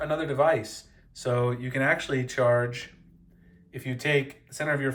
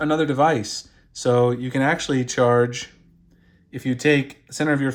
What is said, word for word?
another device. So you can actually charge, if you take the center of your